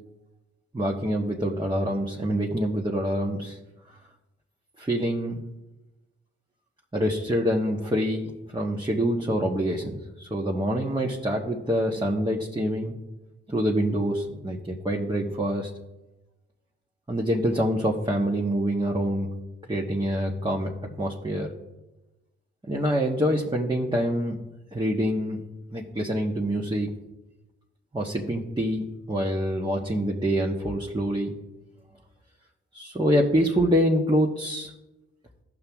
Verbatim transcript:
waking up without alarms, I mean, waking up without alarms, feeling rested and free from schedules or obligations. So the morning might start with the sunlight streaming through the windows, like a quiet breakfast, and the gentle sounds of family moving around, creating a calm atmosphere. And you know, I enjoy spending time reading, like listening to music, or sipping tea while watching the day unfold slowly. So a peaceful day includes